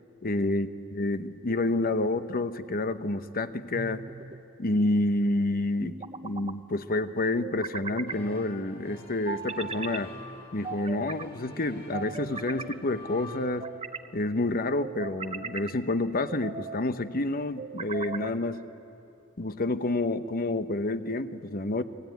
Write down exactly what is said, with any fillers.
eh, eh, iba de un lado a otro, se quedaba como estática y mm, pues fue, fue impresionante, ¿no? El- este, esta persona me dijo, no, pues es que a veces suceden este tipo de cosas, es muy raro, pero de vez en cuando pasan y pues estamos aquí, ¿no? Eh, nada más buscando cómo, cómo perder el tiempo, pues la noche.